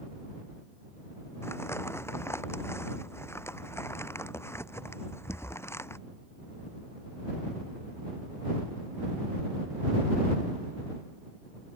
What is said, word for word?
(no speech)